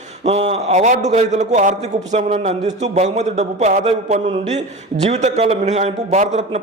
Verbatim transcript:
award గ్రహీతలకు ఆర్థిక ఉపశమనాన్ని అందిస్తూ బహుమతి డబ్బుపై ఆదాయపు పన్ను నుండి జీవితకాల మినహాయింపు, భారతరత్న